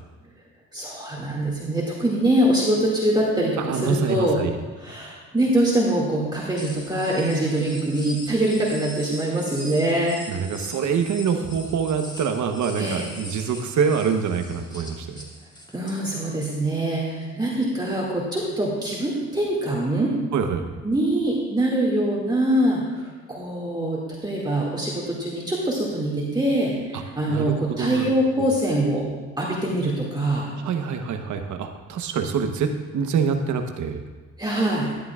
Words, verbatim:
そうなんですよね。特にね、お仕事中だったりとかあ、するまさにまさと、に。ね、どうしてもこうカフェインとかエナジードリンクに頼りたくなってしまいますよね。ななんかそれ以外の方法があったら、まあまあ、なんかええ。持続性はあるんじゃないかなと思いましてね。うん、そうですね。何かこうちょっと気分転換はいはい。になるような、こう、例えばお仕事中にちょっと外に出て、あ、あの、こうなるほど太陽光なるほど。線を浴びてみるとか。はいはいはいはいはい。あ、確かにそれ全然やってなくて。いや、はい。